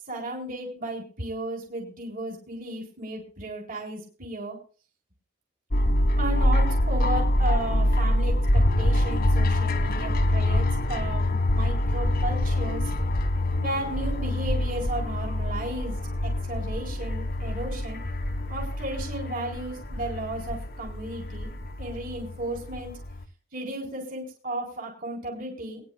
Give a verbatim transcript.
surrounded by peers with diverse belief may prioritize peer uh, norms over uh, family expectations. Social media creates um, microcultures where new behaviors are normalized, acceleration, erosion of traditional values, the laws of community, and reinforcement reduce the sense of accountability.